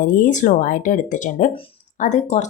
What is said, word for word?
വളരെ സ്ലോ ആയിട്ട് എടുത്തിട്ടുണ്ട്. അത് കുറച്ച്